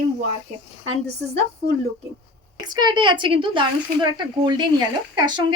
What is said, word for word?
ওয়ার্কে, and this is the full looking. Next কালারটাই আছে কিন্তু দারুণ সুন্দর একটা গোল্ডেন ইয়েলো, তার সঙ্গে